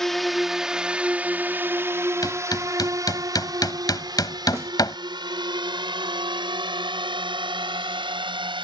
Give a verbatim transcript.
(no speech)